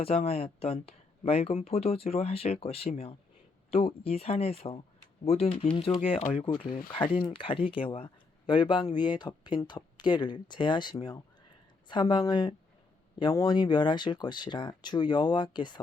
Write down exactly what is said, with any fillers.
저장하였던 맑은 포도주로 하실 것이며 또 이 산에서 모든 민족의 얼굴을 가린 가리개와 열방 위에 덮인 덮개를 제하시며 사망을 영원히 멸하실 것이라 주 여호와께서